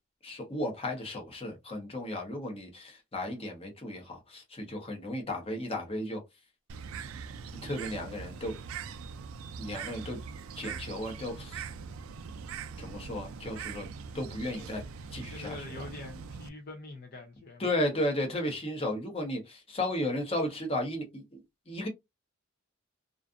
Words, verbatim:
手握拍的手势很重要，如果你哪一点没注意好，所以就很容易打飞，一打飞就，特别两个人都，两个人都捡球啊，都怎么说，就是说都不愿意再继续下去，有点疲于奔命的感觉。对对对，特别新手，如果你稍微有人稍微指导一一一个。